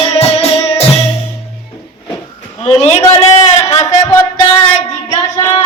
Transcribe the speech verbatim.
মুনিগণের কাছে পদ্মায় জিজ্ঞাসা